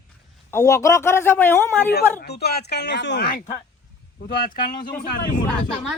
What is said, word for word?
વગરો કરે છે ભાઈ હો મારી ઉપર. તું તો આજકાલ નો છું તું તો આજકાલ નો છું.